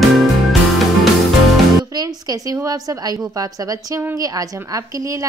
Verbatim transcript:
तो फ्रेंड्स कैसे हो आप सब, आई होप आप सब अच्छे होंगे। आज हम आपके लिए